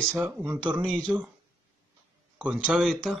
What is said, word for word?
un tornillo con chaveta